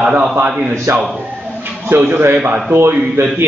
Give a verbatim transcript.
达到发电的效果，所以我就可以把多余的电